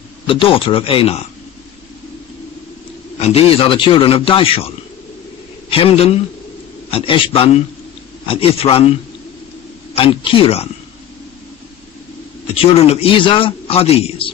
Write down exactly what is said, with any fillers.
the daughter of Aner. And these are the children of Dishon, Hemdan, and Eshban, and Ithran, and Kiran. The children of Ezer are these: